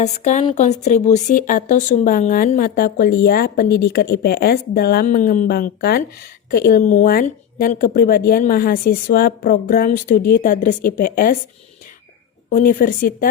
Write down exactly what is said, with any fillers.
Jelaskan kontribusi atau sumbangan mata kuliah pendidikan I P S dalam mengembangkan keilmuan dan kepribadian mahasiswa program studi Tadris I P S Universitas